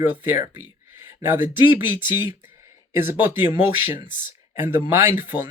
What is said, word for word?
therapy. Now, the D B T is about the emotions and the mindfulness